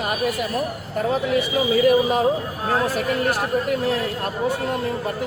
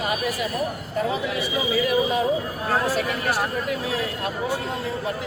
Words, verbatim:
ఆపేసాము. తర్వాత లిస్టులో మీరే ఉన్నారు. మేము సెకండ్ లిస్ట్ పెట్టి మేము ఆ పోస్టులో మేము భర్తీ